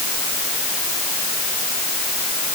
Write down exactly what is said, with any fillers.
(no speech)